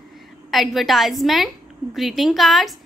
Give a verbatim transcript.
advertisement, greeting cards,